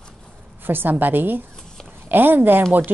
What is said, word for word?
for somebody. And then we'll do